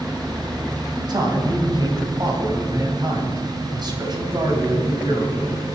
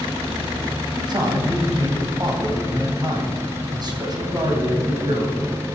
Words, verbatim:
Time indicated the father of mankind, a special guardian of the hero.